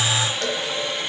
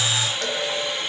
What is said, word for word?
(no speech)